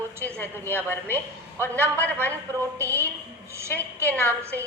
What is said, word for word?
coaches है दुनिया भर में, और नंबर वन प्रोटीन शेक के नाम से